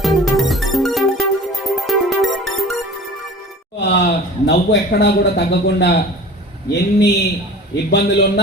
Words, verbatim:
నవ్వు ఎక్కడా కూడా తగ్గకుండా ఎన్ని ఇబ్బందులు ఉన్నా